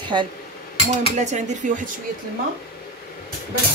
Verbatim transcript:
شحال. المهم بلاتي غندير فيه واحد شويه الماء باش